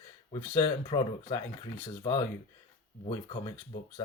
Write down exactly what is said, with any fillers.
with certain products that increases value. With comics books,